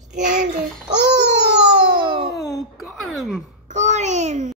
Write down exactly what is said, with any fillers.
Landed. Oh! Oh, got him. Got him.